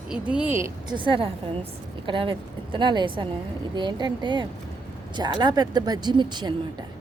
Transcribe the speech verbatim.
ఇది చూసారా ఫ్రెండ్స్, ఇక్కడ విత్తనాలు వేసాను. ఇది ఏంటంటే చాలా పెద్ద బజ్జీ మిర్చి అనమాట.